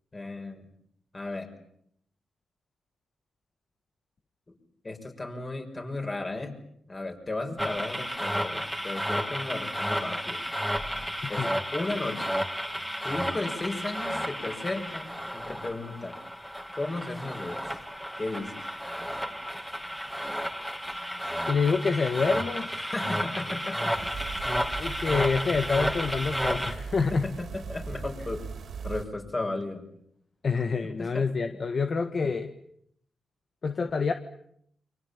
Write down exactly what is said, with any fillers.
Eh, a ver, esto está muy, está muy rara, ¿eh? A ver, te vas a tardar en responderla, pero quiero que me la respondas rápido. Es una noche, tu hijo de seis años se te acerca y te pregunta, ¿cómo se hacen los bebés? ¿Qué dices? Y le digo que se duerma y que se estaba preguntando por... No, pues, respuesta válida. No, no es cierto. Yo creo que pues trataría